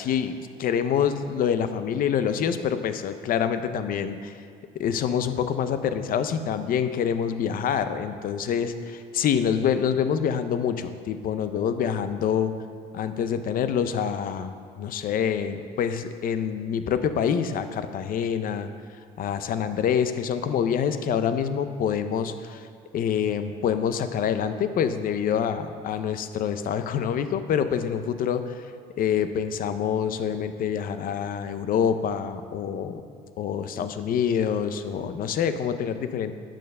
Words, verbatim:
sí queremos lo de la familia y lo de los hijos, pero pues claramente también eh, somos un poco más aterrizados y también queremos viajar. Entonces, sí, nos, ve- nos vemos viajando mucho, tipo, nos vemos viajando antes de tenerlos a, no sé, pues en mi propio país, a Cartagena, a San Andrés, que son como viajes que ahora mismo podemos, eh, podemos sacar adelante, pues debido a, a nuestro estado económico, pero pues en un futuro eh, pensamos obviamente viajar a Europa o, o Estados Unidos o no sé, como tener diferentes